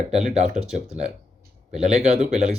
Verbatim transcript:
పెట్టాలని డాక్టర్ చెప్తున్నారు. పిల్లలే కాదు, పిల్లలకి